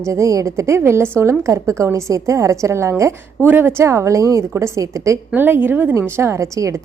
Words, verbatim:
செஞ்சதை எடுத்துட்டு வெள்ளை சோளம் கருப்பு கவுனி சேர்த்து அரைச்சிடலாங்க. ஊற வச்ச அவளையும் இது கூட சேர்த்துட்டு நல்லா இருபது நிமிஷம் அரைச்சி எடுத்து